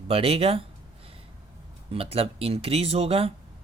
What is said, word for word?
बढ़ेगा मतलब इंक्रीज़ होगा